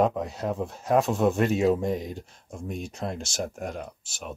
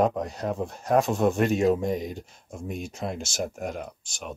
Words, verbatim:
I have a half of a video made of me trying to set that up. So